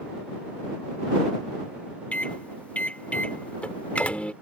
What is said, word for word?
(no speech)